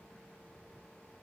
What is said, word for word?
(no speech)